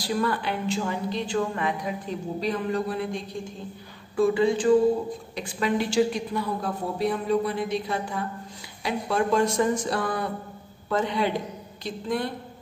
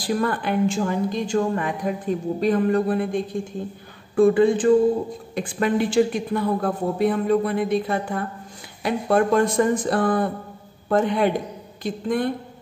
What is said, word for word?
शिमा and John की जो method थी वो भी हम लोगों ने देखी थी। टोटल जो एक्सपेंडिचर कितना होगा वो भी हम लोगों ने देखा था। एंड पर पर्सन पर हेड कितने